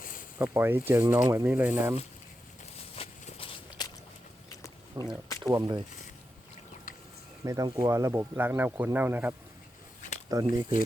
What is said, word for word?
ก็ปล่อยให้เจิ่งนองแบบนี้เลยน้ำท่วมเลยไม่ต้องกลัวระบบล้างน้ำคนเน่านะครับตอนนี้คือ